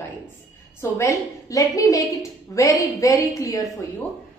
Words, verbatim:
So well, let me make it very very clear for you.